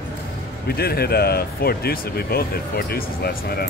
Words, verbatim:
We did hit uh, four deuces. We both hit four deuces last night on